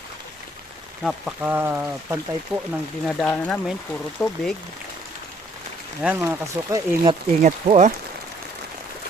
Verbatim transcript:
Napaka pantay po ng dinadaanan namin, puro tubig. Ayan mga kasuke, ingat-ingat po ah.